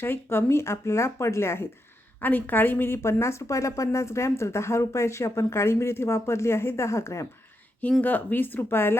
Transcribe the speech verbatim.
काही कमी आपल्याला पडले आहेत. आणि काळी मिरी पन्नास रुपयाला पन्नास ग्रॅम, तर दहा रुपयाची आपण काळी मिरी इथे वापरली आहे दहा ग्रॅम. हिंग वीस रुपयाला